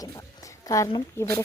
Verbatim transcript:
ശ്രദ്ധിക്കേണ്ട. കാരണം ഇവർ